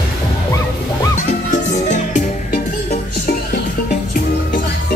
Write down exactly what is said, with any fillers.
(no speech)